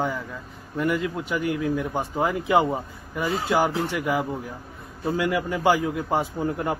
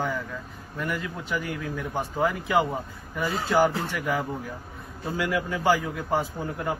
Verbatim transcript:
आया गया। मैंने जी पूछा जी भी मेरे पास तो आया नहीं, क्या हुआ? कह रहा जी चार दिन से गायब हो गया। तो मैंने अपने भाइयों के पास फोन करा,